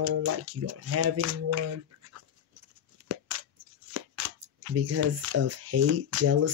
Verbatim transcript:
like you don't have anyone because of hate, jealousy.